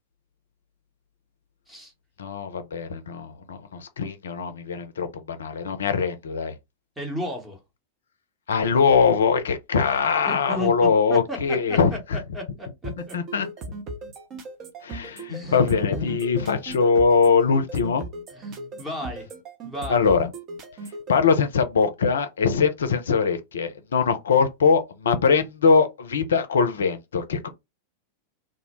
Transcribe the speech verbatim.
No, va bene, no, uno, uno scrigno no, mi viene troppo banale. No, mi arrendo, dai. È l'uovo. Ah, l'uovo, e che cavolo, ok. Va bene, ti faccio l'ultimo. Vai, vai. Allora, parlo senza bocca e sento senza orecchie. Non ho corpo, ma prendo vita col vento. Che, co-